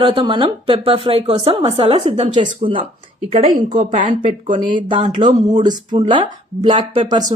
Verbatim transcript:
తర్వాత మనం pepper fry కోసం మసాలా సిద్ధం చేసుకుందాం. ఇక్కడ ఇంకో ప్యాన్ పెట్టుకొని దాంట్లో మూడు స్పూన్ల బ్లాక్ పెప్పర్స్